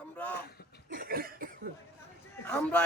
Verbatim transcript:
আমরা আমরা